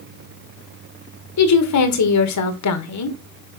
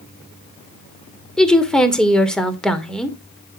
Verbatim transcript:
Did you fancy yourself dying?